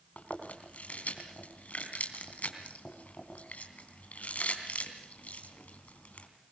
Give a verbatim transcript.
(no speech)